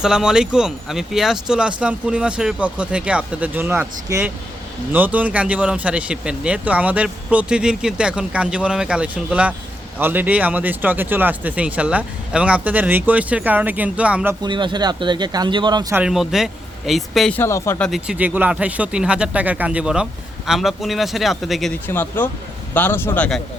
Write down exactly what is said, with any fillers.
আসসালামু আলাইকুম, আমি পিয়াস চলে আসলাম পূর্ণিমা শাড়ির পক্ষ থেকে আপনাদের জন্য আজকে নতুন কাঞ্জিবরম শাড়ির শিপমেন্ট নিয়ে। তো আমাদের প্রতিদিন কিন্তু এখন কাঞ্জিবরমের কালেকশনগুলো অলরেডি আমাদের স্টকে চলে আসতেছে ইনশাল্লাহ, এবং আপনাদের রিকোয়েস্টের কারণে কিন্তু আমরা পূর্ণিমা শাড়ি আপনাদেরকে কাঞ্জিবরম শাড়ির মধ্যে এই স্পেশাল অফারটা দিচ্ছি, যেগুলো আঠাইশশো তিন হাজার টাকার কাঞ্জিবরম আমরা পূর্ণিমা শাড়ি আপনাদেরকে দিচ্ছি মাত্র বারোশো টাকায়।